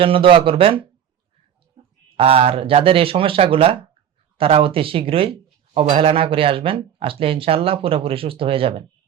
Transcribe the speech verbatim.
জন্য দোয়া করবেন। আর যাদের এই সমস্যাগুলা তারা অতি শীঘ্রই অবহেলা না করে আসবেন, আসলে ইনশাআল্লাহ পুরোপুরি সুস্থ হয়ে যাবেন।